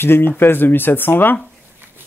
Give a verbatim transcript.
Puis des mille P E S de mille sept cent vingt.